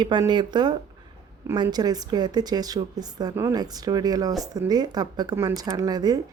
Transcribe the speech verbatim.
ఈ పన్నీర్తో మంచి రెసిపీ అయితే చేసి చూపిస్తాను. నెక్స్ట్ వీడియోలో వస్తుంది. తప్పక మన ఛానల్ అది